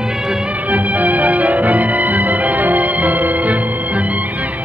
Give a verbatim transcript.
(no speech)